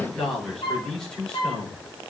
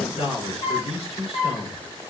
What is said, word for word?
dollars for these two stones.